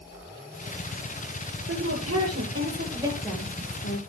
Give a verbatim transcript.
Look at all perishing innocent victims.